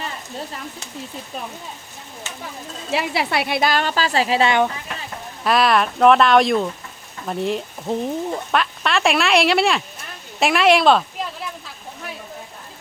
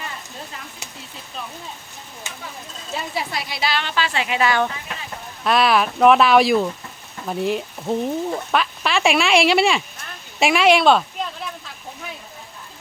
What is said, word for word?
หมูสามสิบสี่สิบกล่องยังจะใส่ไข่ดาวนะป้าใส่ไข่ดาวอ่ารอดาวอยู่วันนี้โอ้โหป้าป้าแต่งหน้าเองใช่ไหมเนี่ยแต่งหน้าเองบ่